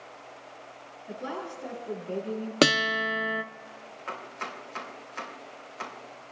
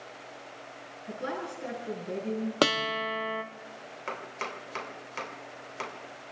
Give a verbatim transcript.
The glass step would begging